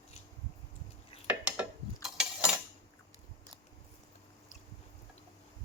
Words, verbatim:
(no speech)